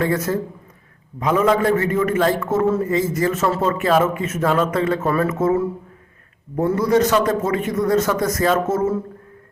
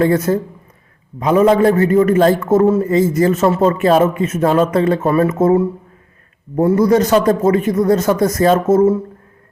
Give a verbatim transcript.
লেগেছে। ভালো লাগলে ভিডিওটি লাইক করুন। এই জেল সম্পর্কে আরও কিছু জানার থাকলে কমেন্ট করুন। বন্ধুদের সাথে পরিচিতদের সাথে শেয়ার করুন।